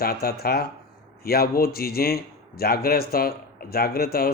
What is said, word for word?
चाहता था या वो चीज़ें जागृत जागृत